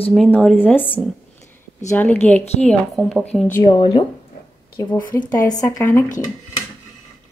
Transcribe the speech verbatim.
os menores assim. Já liguei aqui, ó, com um pouquinho de óleo, que eu vou fritar essa carne aqui.